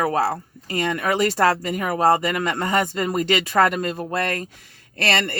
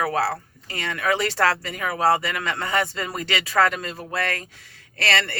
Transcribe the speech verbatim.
a while, and or at least I've been here a while. Then I met my husband. We did try to move away, and